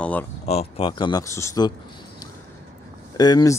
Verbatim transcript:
Ağ parka məxsusdur. Evimizdə